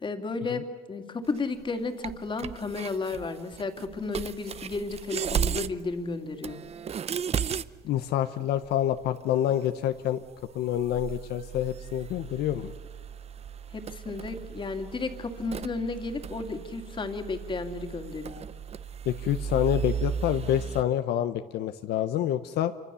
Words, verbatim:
Eee, Hı hı. böyle, eee, kapı deliklerine takılan kameralar var. Mesela kapının önüne birisi gelince telefonumuza bildirim gönderiyor. Misafirler falan apartmandan geçerken kapının önünden geçerse hepsini gönderiyor mu? Hepsinde yani direkt kapınızın önüne gelip orada iki üç saniye bekleyenleri gönderiyor. iki üç saniye beklet tabii beş saniye falan beklemesi lazım. Yoksa